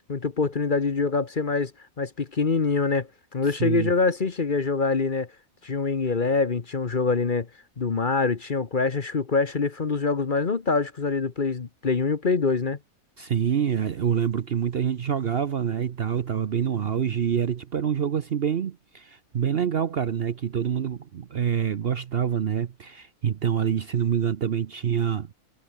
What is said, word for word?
muita oportunidade de jogar por ser mais, mais pequenininho, né? Mas eu cheguei a Sim. jogar assim, cheguei a jogar ali, né? Tinha o Wing Eleven, tinha um jogo ali, né? Do Mario, tinha o Crash. Acho que o Crash ali foi um dos jogos mais nostálgicos ali do Play, Play um e o Play dois, né? Sim, é, eu lembro que muita gente jogava, né, e tal, tava bem no auge, e era tipo, era um jogo assim bem, bem legal, cara, né, que todo mundo é, gostava, né, então ali, se não me engano, também tinha.